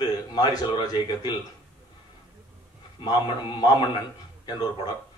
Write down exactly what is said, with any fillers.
மாரி செல்வராஜ் இயக்கத்தில் மாமன் மாமன்னன் என்ற ஒரு படம்.